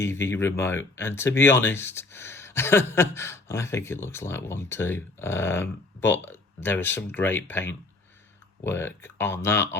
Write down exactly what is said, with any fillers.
T V remote, and to be honest, I think it looks like one too. Um, but there is some great paint work on that.